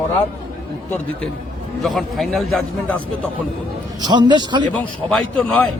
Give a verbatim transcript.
করার উত্তর দিতেন, যখন ফাইনাল জাজমেন্ট আসবে তখন করবেন। সন্দেশখালী এবং সবাই তো নয়,